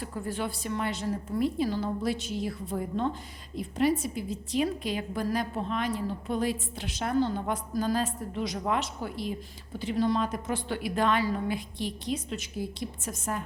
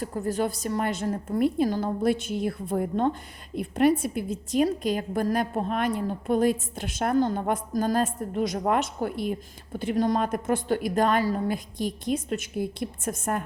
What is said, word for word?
Зовсім майже непомітні, але на обличчі їх видно. І, в принципі, відтінки якби непогані, але пилить страшенно, на вас нанести дуже важко і потрібно мати просто ідеально м'які кісточки, які б це все